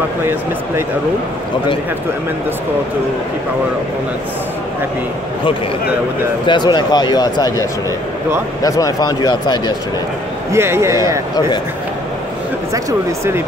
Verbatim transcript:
Our players misplayed a rule, okay. and we have to amend the score to keep our opponents happy. Okay. With the, with the, with That's the when result. I caught you outside yesterday. What? That's when I found you outside yesterday. Yeah, yeah, yeah. yeah. Okay. It's, it's actually really silly.